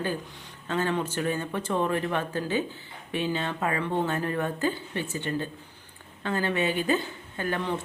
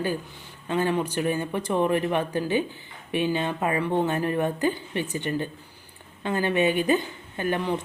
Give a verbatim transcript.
അങ്ങനെ മുറിച്ചിടും. ഇപ്പോൾ ചോറ് ഒരു ഭാഗത്തുണ്ട്, പിന്നെ പഴം പൂങ്ങാൻ ഒരു ഭാഗത്ത് വെച്ചിട്ടുണ്ട്. അങ്ങനെ വേഗം ഇത് എല്ലാം മുറിച്ച്